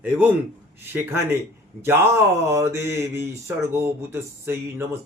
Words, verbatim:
এবং সেখানে যা দেবী সর্বভূতস্যৈ নমস্তে